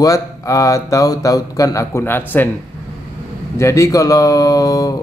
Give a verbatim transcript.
buat atau tautkan akun AdSense. Jadi kalau